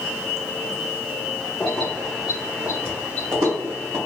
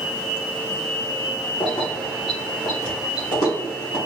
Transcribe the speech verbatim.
(no speech)